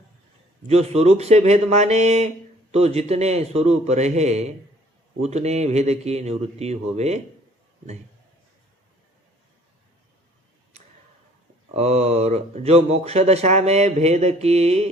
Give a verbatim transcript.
जो स्वरूप से भेद माने तो जितने स्वरूप रहे उतने भेद की निवृत्ति होवे नहीं। और जो मोक्ष दशा में भेद की